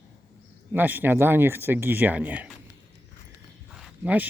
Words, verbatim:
Na śniadanie chcę gizianie. Na śniadanie